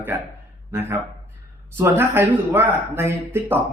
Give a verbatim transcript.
กันนะครับส่วนถ้าใครรู้สึกว่าใน ติ๊กต็อก